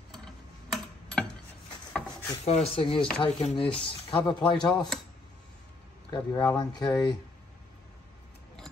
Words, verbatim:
The first thing is taking this cover plate off. Grab your Allen key,